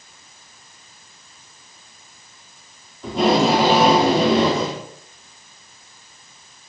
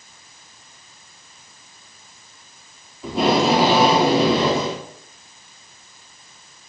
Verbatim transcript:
(no speech)